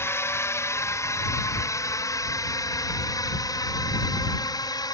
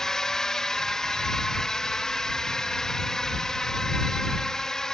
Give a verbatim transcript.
(no speech)